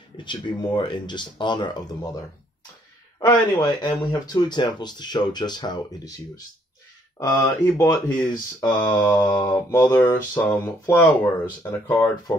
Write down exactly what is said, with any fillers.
It should be more in just honor of the mother. All right, anyway, and we have two examples to show just how it is used. Uh, he bought his uh, mother some flowers and a card for